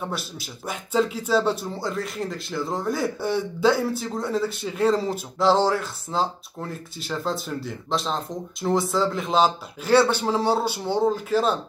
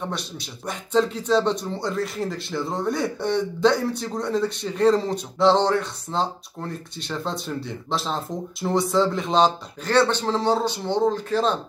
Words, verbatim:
باش مشات. وحتى الكتابات والمؤرخين داكشي اللي هضروا عليه دائما تيقولوا ان داكشي غير موتو. ضروري خصنا تكون اكتشافات في المدينه باش نعرفوا شنو هو السبب اللي خلى الطيح، غير باش ما نمروش مرور الكرام